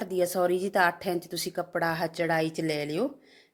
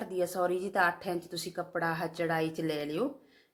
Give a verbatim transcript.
ਦੀ ਆ ਸੌਰੀ ਜੀ, ਤਾਂ ਅੱਠ ਇੰਚ ਤੁਸੀਂ ਕੱਪੜਾ ਆਹ ਚੜਾਈ 'ਚ ਲੈ ਲਿਓ